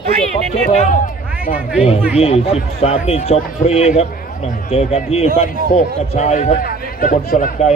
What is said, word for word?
ยี่สิบสามนี่ชมฟรีครับเจอกันที่บ้านโคกกระชายครับตำบลสลักใด